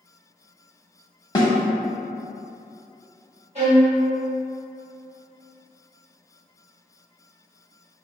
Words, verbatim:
(no speech)